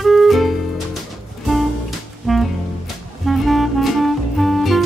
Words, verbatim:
(no speech)